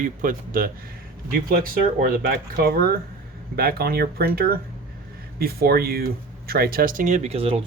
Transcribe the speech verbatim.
you put the duplexer or the back cover back on your printer before you try testing it, because it'll